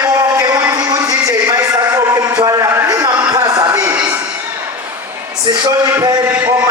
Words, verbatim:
koke u D J Mayisa koke mthwala lingamphazamisi sihlonipheni